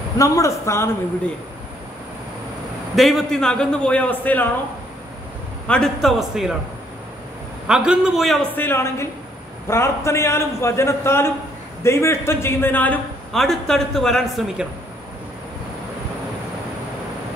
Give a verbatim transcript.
നമ്മുടെ സ്ഥാനം എവിടെയാണ്? ദൈവത്തിൽ നിന്ന് അകന്നുപോയ അവസ്ഥയിലാണോ, അടുത്ത അവസ്ഥയിലാണോ? അകന്നുപോയ അവസ്ഥയിലാണെങ്കിൽ പ്രാർത്ഥനയാലും വചനത്താലും ദൈവേഷ്ടം ചെയ്യുന്നതിനാലും അടുത്തടുത്ത് വരാൻ ശ്രമിക്കണം.